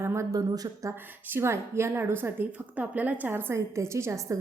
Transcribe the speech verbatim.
आरामात बनवू शकता. शिवाय या लाडूसाठी फक्त आपल्याला चार साहित्याची जास्त